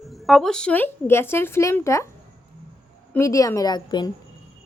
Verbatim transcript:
অবশ্যই গ্যাসের ফ্লেমটা মিডিয়ামে রাখবেন।